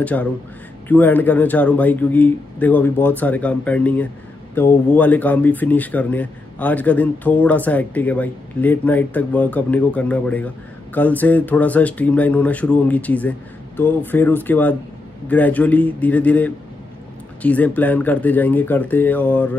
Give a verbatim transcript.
चाह रहा हूँ। क्यों एंड करना चाह रहा हूँ भाई, क्योंकि देखो अभी बहुत सारे काम पेंडिंग है, तो वो वाले काम भी फिनिश करने हैं। आज का दिन थोड़ा सा हेक्टिक है भाई, लेट नाइट तक वर्क अपने को करना पड़ेगा। कल से थोड़ा सा स्ट्रीमलाइन होना शुरू होंगी चीज़ें, तो फिर उसके बाद ग्रेजुअली धीरे धीरे चीज़ें प्लान करते जाएंगे करते और